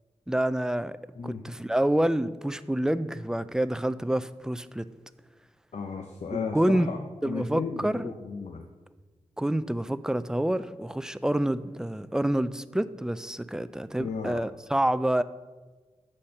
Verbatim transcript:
لا انا كنت في الاول بوش بول ليج، وبعد كده دخلت بقى في برو سبليت. اه الص- أنا وكنت الصراحة الاتنين بفكر بيجيبوا همومة. كنت بفكر اطور واخش ارنولد ارنولد سبليت، بس كانت هتبقى اه صعبة